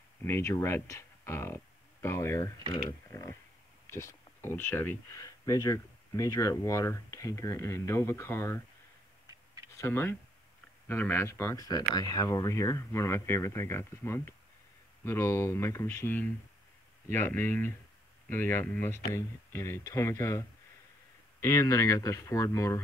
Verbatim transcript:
Majorette uh, Bel Air, or I don't know, just old Chevy. Major Majorette water tanker in a Nova car semi. Another Matchbox that I have over here. One of my favorites I got this month. Little Micro Machine, Yacht Ming, another Yacht Ming Mustang, and a Tomica. And then I got that Ford motor